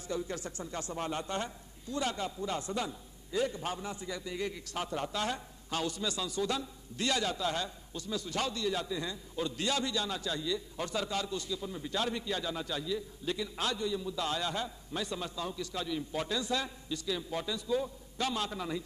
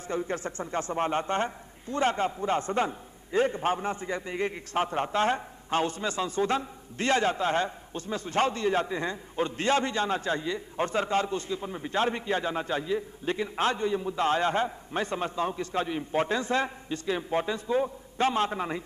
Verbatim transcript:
का weaker section का सवाल आता है, पूरा का पूरा सदन एक भावना से कहते हैं एक, एक साथ रहता है। हाँ, उसमें संशोधन दिया जाता है, उसमें सुझाव दिए जाते हैं और दिया भी जाना चाहिए और सरकार को उसके ऊपर में विचार भी किया जाना चाहिए। लेकिन आज जो ये मुद्दा आया है, मैं समझता हूं कि इसका जो इंपॉर्टेंस है, इसके इंपॉर्टेंस को कम आंकना नहीं